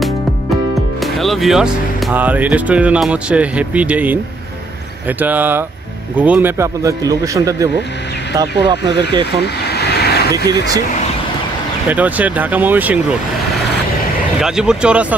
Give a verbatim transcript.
Hello viewers, আর এই রেস্টুরেন্টের নাম হচ্ছে হ্যাপি ডে ইন। এটা গুগল ম্যাপে আপনাদেরকে লোকেশনটা দেব, তারপর আপনাদেরকে এখন দেখিয়ে দিচ্ছি। এটা হচ্ছে ঢাকা ময়মনসিংহ রোড, গাজীপুর চৌরাস্তা